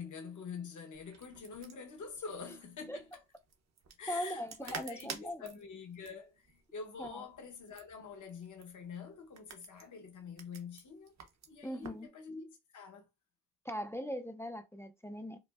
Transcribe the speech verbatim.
brigando com o Rio de Janeiro e curtindo o Rio Grande do Sul. Realmente, Mas é realmente, isso, realmente. amiga. Eu vou precisar dar uma olhadinha no Fernando, como você sabe, ele tá meio doentinho. E aí, Uhum. depois a gente se fala. Tá, beleza, vai lá cuidar do seu neném.